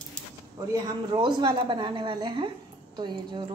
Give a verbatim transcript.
और ये हम रोज़ वाला बनाने वाले हैं, तो ये जो